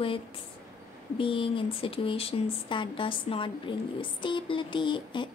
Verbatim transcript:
with being in situations that does not bring you stability. It